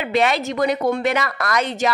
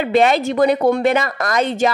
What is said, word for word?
ব্যয় জীবনে কমবে না, আয় যা